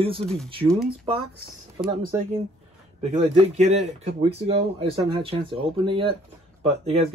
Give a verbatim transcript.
This would be June's box, if I'm not mistaken, because I did get it a couple weeks ago. I just haven't had a chance to open it yet. But you guys